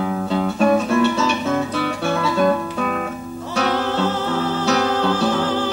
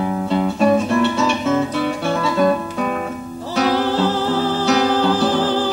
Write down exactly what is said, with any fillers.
(no speech)